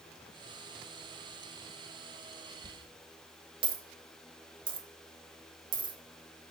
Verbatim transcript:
(no speech)